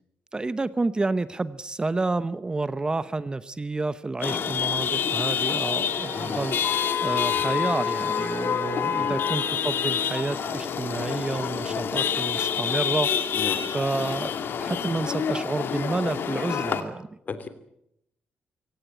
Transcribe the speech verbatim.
فإذا كنت يعني تحب السلام والراحة النفسية في العيش في مناطق هادئة أفضل آه، خيار يعني، وإذا كنت تفضل الحياة الاجتماعية والنشاطات المستمرة نعم، فحتما ستشعر بالملل في العزلة يعني. أكيد.